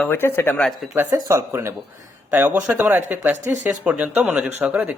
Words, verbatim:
হয়েছে সেটা আমরা আজকের ক্লাসে সলভ করে নেব। তাই অবশ্যই তোমরা আজকের ক্লাসটি শেষ পর্যন্ত মনোযোগ সহকারে